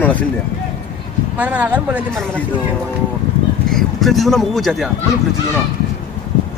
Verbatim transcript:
Mana sini ya? Mana mana kan boleh di mana mana. Kulit itu nama gua jadi ya. Mana kulit itu nama?